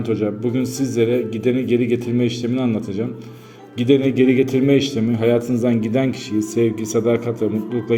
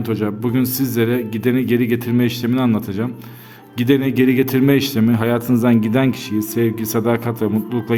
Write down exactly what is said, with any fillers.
Hocam bugün sizlere gideni geri getirme işlemini anlatacağım. Gideni geri getirme işlemi hayatınızdan giden kişiyi sevgi, sadakat ve mutlulukla